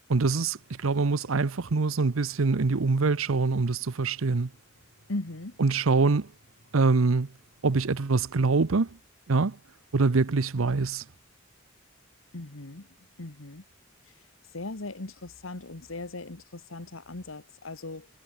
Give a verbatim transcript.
Und das ist ich glaube, man muss einfach nur so 'n bisschen in die Umwelt schauen, um das zu verstehen. Mhm. Und schauen, ähm, ob ich etwas glaube, ja, oder wirklich weiß. Mhm, mhm. Sehr, sehr interessant und sehr, sehr interessanter Ansatz. Also